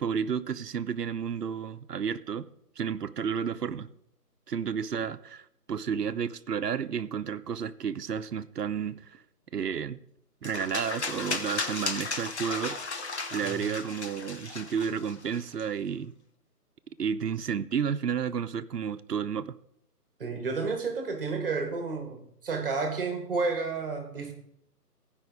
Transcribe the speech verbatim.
favoritos casi siempre tienen mundo abierto, sin importar la plataforma. Siento que esa posibilidad de explorar y encontrar cosas que quizás no están eh, regaladas o dadas en bandeja al jugador, le agrega como un sentido de recompensa y, y te incentiva al final a conocer como todo el mapa. Sí, yo también siento que tiene que ver con, o sea, cada quien juega dif-